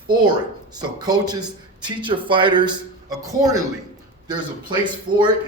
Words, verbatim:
for it. So coaches, teach your fighters accordingly. There's a place for it.